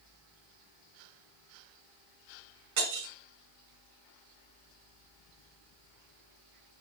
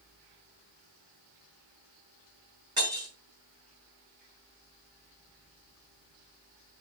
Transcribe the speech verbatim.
(no speech)